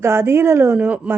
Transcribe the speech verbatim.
ఖాదీలలోనూ